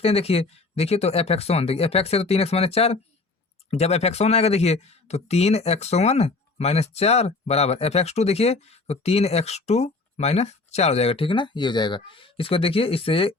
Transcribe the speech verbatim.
हैं, देखिए देखिए तो एफ एक्स वन, देखिए एफ एक्स है तो तीन एक्स माइनस चार, जब एफ एक्स वन आएगा देखिए तो तीन एक्स वन माइनस चार बराबर एफ एक्स टू, देखिए तो तीन एक्स टू माइनस चार हो जाएगा, ठीक है ना, ये हो जाएगा। इसको देखिए इससे